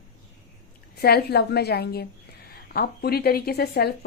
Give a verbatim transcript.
Self love में जाएंगे। आप पूरी तरीके से सेल्फ